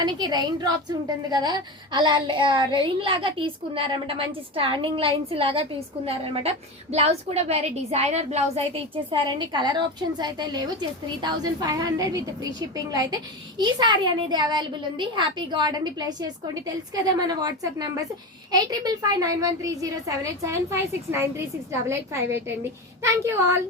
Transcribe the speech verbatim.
మనకి rain drops ఉంటుంది కదా, అలా రెయిన్ లాగా తీసుకున్నారనమాట. మంచి స్టాండింగ్ లైన్స్ లాగా తీసుకున్నారనమాట. బ్లౌజ్ కూడా వేరే డిజైనర్ బ్లౌజ్ అయితే ఇచ్చేసారండి. కలర్ ఆప్షన్స్ అయితే లేవు. Just three thousand five hundred with free shipping లో అయితే ఈ సారీ అనేది అవైలబుల్ ఉంది. హ్యాపీగా ఆర్డర్ ని ప్లేస్ చేసుకోండి. తెలుసు కదా మన WhatsApp numbers eight triple five nine one three zero seven eight seven five six nine three six double eight five eight అండి. Thank you all.